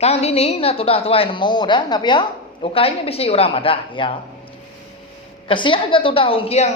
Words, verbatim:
kali ni na tudah tuai namo dah na pia ukai ni bisi orang ada ya kesia ga tudah ungkiang